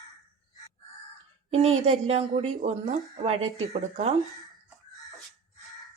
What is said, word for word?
ഇനി ഇതെല്ലാം കൂടി ഒന്ന് വഴറ്റി കൊടുക്കാം.